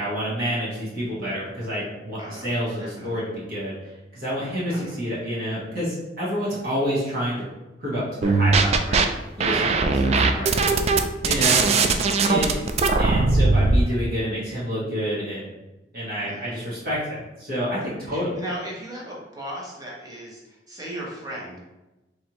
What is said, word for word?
I wanna manage these people better because I want the sales of the store to be good, because I want him to succeed, you know, because everyone's always trying to prove up to their high level, right? You know, and and so by me doing good, it makes him look good, and and I I just respect it. So I think total Now, if you have a boss that is, say, your friend,